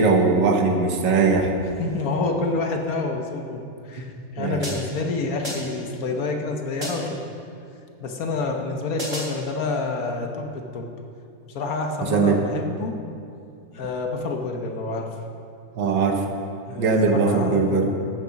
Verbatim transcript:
وواحد يبقى مستريح. ما هو كل واحد بقى وذوقه. انا بالنسبه لي اخري سلايدايه كده صغيره وشكرا. بس انا بالنسبه لي البرجر ده بقى توب التوب بصراحه. احسن مطعم مسمي. بحبه آه بافلو برجر لو عارفه. اه عارف. آه جامد بصراحه. بافلو برجر.